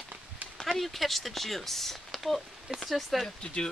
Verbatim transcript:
How do you catch the juice? Well, it's just that you have to do